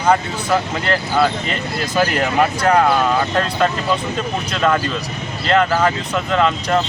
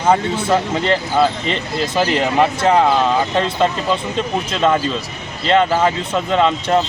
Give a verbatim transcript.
आठ दिवसा म्हणजे सॉरी मागच्या अठ्ठावीस तारखेपासून ते पुढचे दहा दिवस या दहा दिवसात जर आमच्या